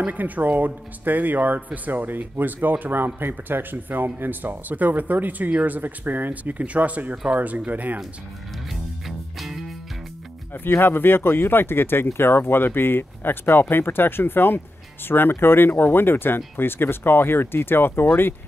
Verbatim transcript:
Climate-controlled, state-of-the-art facility was built around paint protection film installs. With over thirty-two years of experience, you can trust that your car is in good hands. If you have a vehicle you'd like to get taken care of, whether it be XPEL paint protection film, ceramic coating, or window tint, please give us a call here at Detail Authority.